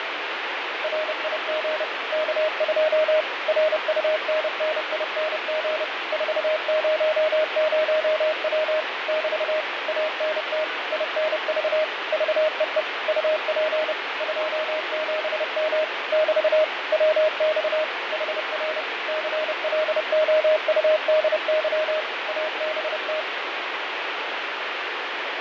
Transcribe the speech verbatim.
(no speech)